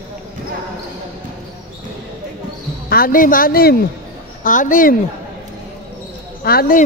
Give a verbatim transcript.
Anim, anim, anim, anim.